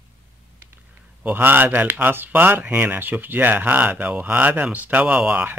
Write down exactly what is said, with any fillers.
وهذا الأصفر هنا شوف جاء هذا وهذا مستوى واحد.